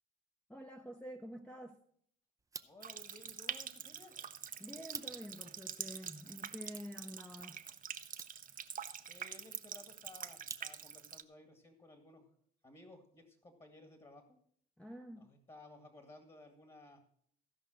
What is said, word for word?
Hola José, ¿cómo estás? Hola, bien, bien. ¿Y tú, Cecilia? Bien, todo bien, por suerte. ¿En qué andabas? Eh, en este rato estaba, estaba conversando ahí recién con algunos amigos y ex compañeros de trabajo. Ah, Nos estábamos acordando de algunas